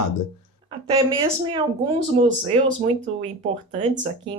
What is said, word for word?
Até mesmo em alguns museus muito importantes aqui em